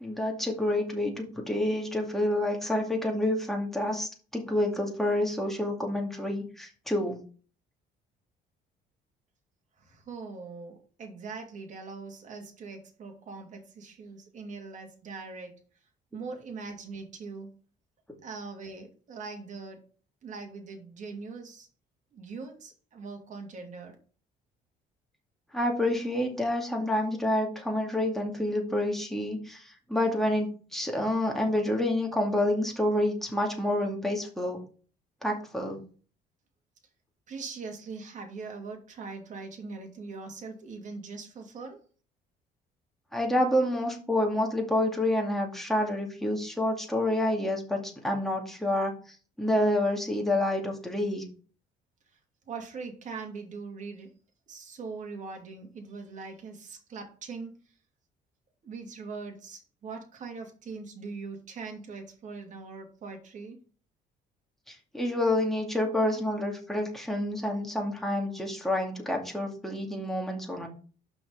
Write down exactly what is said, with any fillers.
That's a great way to put it. I feel like sci-fi can be a fantastic vehicle for a social commentary too. Oh, exactly. It allows us to explore complex issues in a less direct, more imaginative uh, way, like the like with the genius Gune's work on gender. I appreciate that sometimes direct commentary can feel preachy, but when it's uh, embedded in a compelling story, it's much more impactful. Impactful. Preciously, have you ever tried writing anything yourself, even just for fun? I dabble most po- mostly poetry and have started a few short story ideas, but I'm not sure they'll ever see the light of the day. Pottery can be do read so rewarding. It was like a sculpting with words. What kind of themes do you tend to explore in our poetry? Usually nature, personal reflections, and sometimes just trying to capture fleeting moments on it.